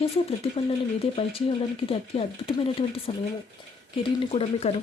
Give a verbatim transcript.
చేసే ప్రతి పనులను మీదే పై చేయడానికి ఇది అతి అద్భుతమైనటువంటి సమయము. కెరీర్ని కూడా మీకు అను